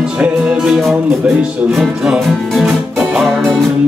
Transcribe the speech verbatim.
Heavy on the bass and the drum, the harmony